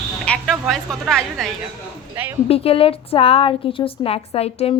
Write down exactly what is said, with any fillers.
একটা ভয়েস কতটা আসবে জানি না। বিকেলের চা আর কিছু স্ন্যাক্স আইটেম